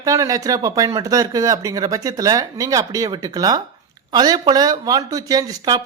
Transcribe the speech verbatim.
Nature of appointment தான் இருக்குது அப்படிங்கிற பட்சத்தில் நீங்கள் அப்படியே விட்டுக்கலாம். அதே போல் வாண்ட் டு சேஞ்ச் ஸ்டாப்